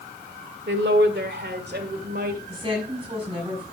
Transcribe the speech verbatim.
They lowered their heads and with might. The sentence was never